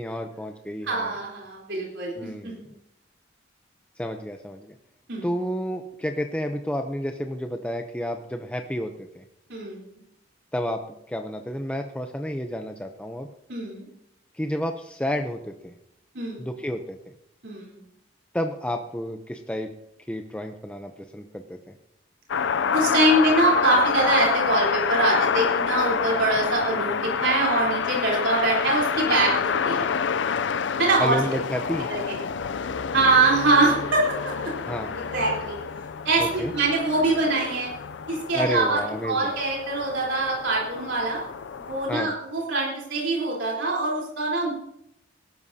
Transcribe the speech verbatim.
और पहुँच गई है। हाँ, बिल्कुल। हुँ, समझ गया, समझ गया। हुँ, तो क्या कहते हैं, अभी तो आपने जैसे मुझे बताया कि आप जब हैप्पी होते थे, हुँ, तब आप क्या बनाते थे? मैं थोड़ा-सा ना ये जानना चाहता हूँ अब हुँ, कि जब आप सैड होते थे, हुँ, दुखी होते थे, हुँ। तब आप किस टाइप की ड्राइंग्स बनाना पसंद करते थे? उस टाइम पे ना काफ़ी ज़्यादा ऐसे वॉलपेपर आते थे कि ना ऊपर बड़ा-सा अलोन लिखा है और नीचे लड़का बैठा है, उसकी बैक दिख रही है। है ना? और अलोन बट स्टेप्स हैप्पी? दिख रहे हैं। हाँ, हाँ। हाँ, एग्ज़ैक्टली ऐसी ओके। मैंने वो भी बनाई है। इसके अरे अलावा वाह! एक और अमेज़िंग। कैरेक्टर होता था कार्टून वाला, वो ना हाँ, वो फ्रंट से ही होता था और उसका ना